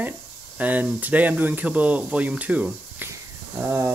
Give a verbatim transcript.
And today I'm doing Kill Bill Volume two. Uh,